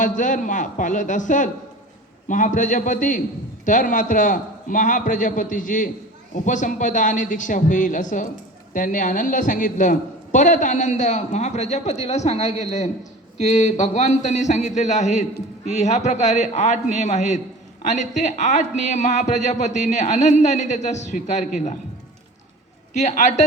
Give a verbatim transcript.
जर पाळत असेल महाप्रजापती तर मात्र महाप्रजापतीची उपसंपदा आणि दीक्षा होईल असं त्यांनी आनंदला सांगितलं। परत आनंद महाप्रजापतीला सांगा गेले की भगवंतांनी सांगितलेलं आहेत की ह्या प्रकारे आठ नियम आहेत आणि ते आठ नियम महाप्रजापतीने आनंदाने त्याचा स्वीकार केला की आठ